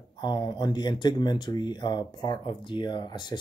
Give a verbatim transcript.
uh, on the integumentary uh, part of the uh, accessory.